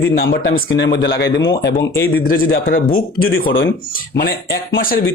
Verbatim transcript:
নাম্বারটা আমি স্ক্রিনের মধ্যে লাগাই দেবো এবং এই দিদিরে যদি আপনারা বুক যদি করেন মানে এক মাসের